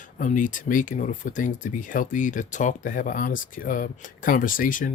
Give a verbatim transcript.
um, need to make in order for things to be healthy, to talk, to have an honest uh, conversation.